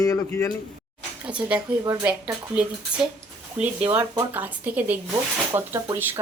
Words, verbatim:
গেল কি জানি। আচ্ছা দেখো এবার ব্যাগটা খুলে দিচ্ছে, খুলে দেওয়ার পর কাছ থেকে দেখবো কতটা পরিষ্কার।